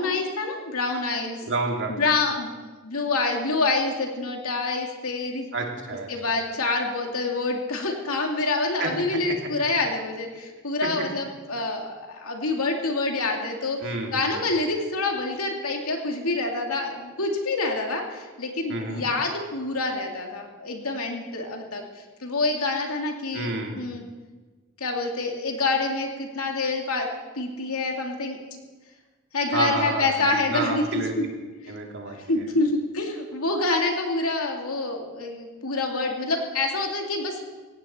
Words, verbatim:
Eyes था ना? Brown eyes, brown रंग। ब्रा ब्लू आई ब्लू आइज़ हिप्नोटाइज़ तेरी, अच्छा, उसके अच्छा। बाद चार बोतल वोडका काम मेरा मतलब अभी भी लिरिक्स पूरा याद है मुझे। पूरा मतलब अ, अभी वर्ड टू वर्ड याद है। तो हुँ, गानों का हुँ। लिरिक्स थोड़ा वल्गर टाइप या कुछ भी रहता था कुछ भी रहता था, लेकिन हुँ, हुँ। याद पूरा रहता था, एकदम एंड अ, तक। फिर वो एक गाना था ना कि हुँ। उम, क्या बोलते एक गाड़ी में कितना तेल पा पीती है समथिंग है हाँ, घर हाँ, है हाँ। पैसा है कितना गाड़ी आपकी लड़की महीने में कमाती है। वो गाने का पूरा वो अ, पूरा वर्ड मतलब ऐसा होता है कि बस